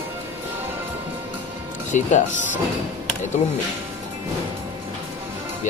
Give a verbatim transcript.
citas, itu lumik.